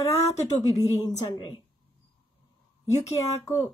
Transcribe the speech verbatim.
रातो टोपी भिरी हिँड्छन् रे। युकियाको